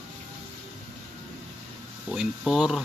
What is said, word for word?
zero point four